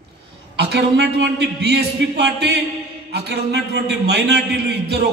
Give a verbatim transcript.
అక్కడ ఉన్నటువంటి BSP party, అక్కడ ఉన్నటువంటి మైనార్టీలు ఇద్దరు